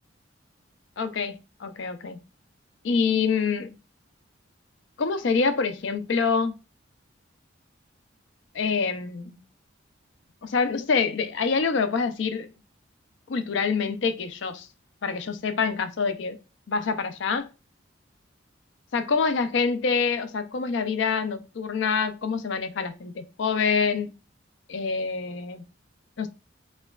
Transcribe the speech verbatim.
Ok, ok, ok. ¿Y mm, cómo sería, por ejemplo, em, o sea, no sé, de- ¿hay algo que me puedas decir culturalmente que yo, s- para que yo sepa en caso de que vaya para allá? O sea, ¿cómo es la gente? O sea, ¿cómo es la vida nocturna? ¿Cómo se maneja la gente joven? Eh, no sé.